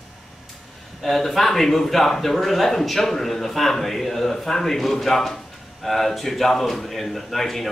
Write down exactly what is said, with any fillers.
Uh, the family moved up. There were eleven children in the family. Uh, the family moved up uh, to Dublin in nineteen oh